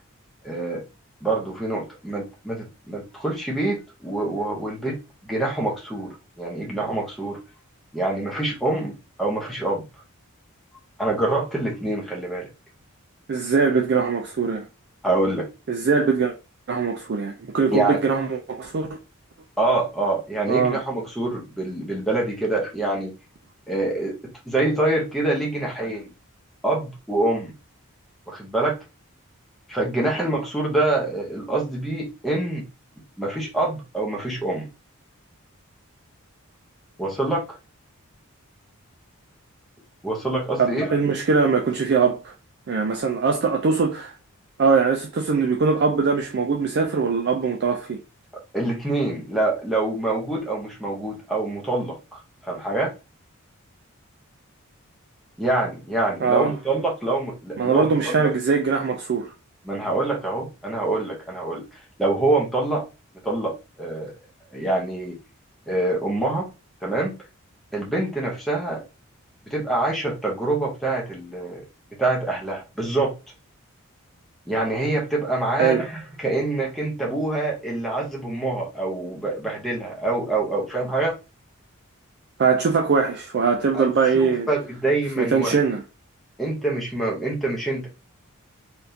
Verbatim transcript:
آه برضو في نقطة، ما ما ما تدخلش بيت و- و- والبيت جناحه مكسور. يعني ايه جناحه مكسور؟ يعني مفيش ام او مفيش اب. انا جربت الاتنين، خلي بالك. ازاي البيت جناحه مكسور يعني؟ هقول لك. ازاي البيت جناحه مكسور يعني؟ ممكن يكون بيت يعني جناحه مكسور. اه اه يعني ايه اه. جناحه مكسور بال- بالبلدي كده يعني؟ آه زي طاير كده ليه جناحين، اب وام، واخد بالك؟ فالجناح المكسور ده آه، القصد بيه ان مفيش اب او مفيش ام. واصل لك؟ واصل لك قصدي طب ايه؟ المشكله لما يكونش فيه اب؟ يعني مثلا اصلا تقصد، اه يعني لسه تقصد ان بيكون الاب ده مش موجود مسافر ولا الاب متوفي؟ الاثنين، لا لو موجود او مش موجود او مطلق، فاهم حاجه؟ يعني يعني لو اه. مطلق، لو م... ما انا لو برضو مش فاهم مطلق. ازاي الجناح مكسور. ما انا هقول لك اهو، انا هقول لك انا هقول لك لو هو مطلق مطلق آه يعني آه امها، تمام. البنت نفسها بتبقى عايشه التجربه بتاعت ال... بتاعت اهلها بالظبط. يعني هي بتبقى حلو. معاك كانك انت ابوها اللي عذب امها او ب- بهدلها او او او فاهم حاجه؟ فهتشوفك وحش وهتفضل بقى ايه؟ هتشوفك في دايما وحش. تنشنة. انت مش ما... انت مش انت.